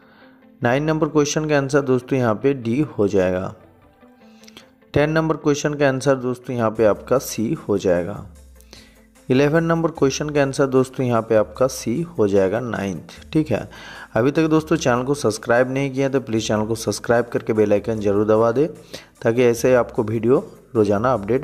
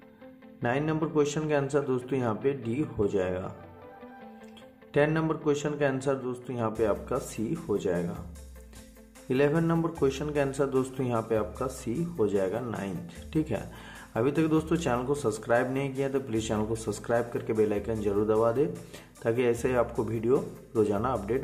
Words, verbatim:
Nine number question का answer दोस्तों यहाँ पे डी हो जाएगा। टेन नंबर क्वेश्चन का आंसर दोस्तों यहाँ पे आपका सी हो जाएगा। इलेवन नंबर क्वेश्चन का आंसर दोस्तों यहाँ पे आपका सी हो जाएगा नाइन्थ। ठीक है, अभी तक दोस्तों चैनल को सब्सक्राइब नहीं किया तो प्लीज़ चैनल को सब्सक्राइब करके बेल आइकन जरूर दबा दें ताकि ऐसे आपको वीडियो रोज़ाना अपडेट